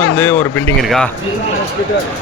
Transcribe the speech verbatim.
வந்து ஒரு பில்டிங் இருக்கா?